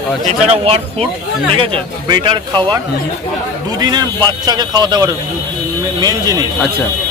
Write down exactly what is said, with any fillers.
এছাড়া work food, ঠিক আছে, বেটার খাবার, দুদিনের বাচ্চাকে খাওয়াতে পারে, মেন জিনিস। আচ্ছা,